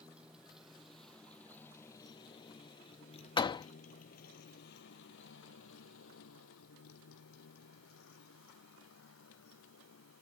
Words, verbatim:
(no speech)